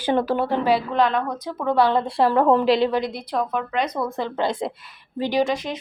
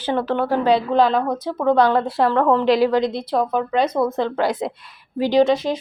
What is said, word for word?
নতুন নতুন ব্যাগগুলো আনা হচ্ছে। পুরো বাংলাদেশে আমরা হোম ডেলিভারি দিচ্ছি অফার প্রাইস, হোলসেল প্রাইসে। ভিডিওটা শেষ